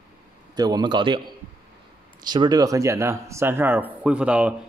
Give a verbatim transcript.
对，我们搞定，是不是这个很简单？三十二恢复到